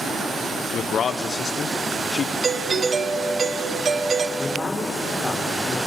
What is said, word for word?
with Rob's assistant. She